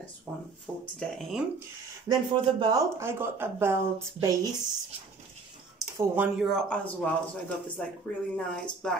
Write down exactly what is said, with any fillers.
this one for today. Then for the belt, I got a belt base for one euro as well. So I got this like really nice black